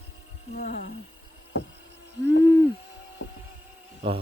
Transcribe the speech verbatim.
음. 아,